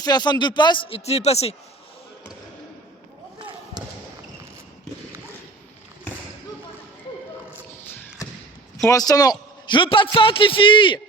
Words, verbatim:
fait la fin de passe et t'es passé. Pour l'instant, non. Je veux pas de feinte, les filles!